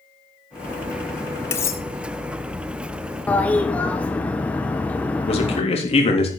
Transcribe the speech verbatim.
Was a curious eagerness